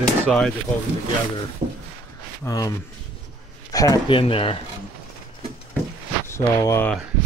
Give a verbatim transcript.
inside to hold them together, um, packed in there. So uh,